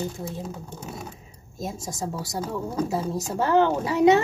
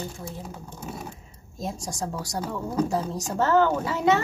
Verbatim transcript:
Ito yan, yan, sasabaw-sabaw. Oh, daming sabaw. Nay, nay.